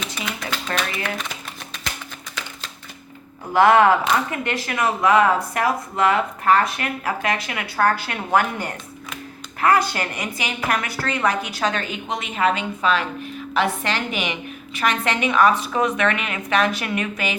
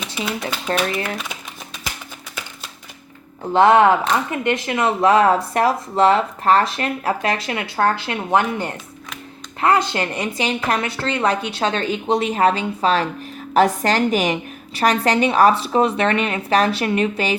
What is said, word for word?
eighteenth, Aquarius. Love, unconditional love, self-love, passion, affection, attraction, oneness. Passion, insane chemistry, like each other equally, having fun. Ascending, transcending obstacles, learning, expansion, new phase.